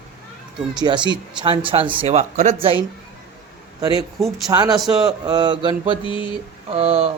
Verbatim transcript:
तुमची अशी छान छान सेवा करत जाईन. तर हे खूप छान असं गणपती